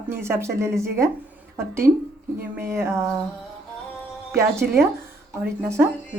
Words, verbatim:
अपने हिसाब से ले लीजिएगा। और तीन ये मैं प्याज लिया और इतना सा